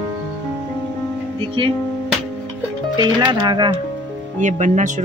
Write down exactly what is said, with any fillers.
देखिए पहला धागा ये बनना शुरू